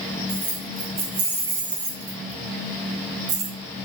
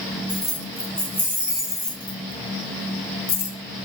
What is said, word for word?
(no speech)